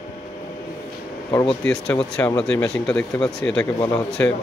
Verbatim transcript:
পরবর্তী স্টেপ হচ্ছে আমরা যে মেশিনটা দেখতে পাচ্ছি এটাকে বলা হচ্ছে